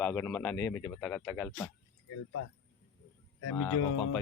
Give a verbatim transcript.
Bago naman ano yun, medyo matagal-tagal pa. Tagal pa. Eh, medyo...